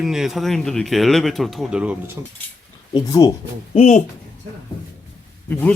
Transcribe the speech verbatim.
사장님들 이렇게 엘리베이터를 타고 내려갑니다. 참. 오 무서워. 오. 이 무너져.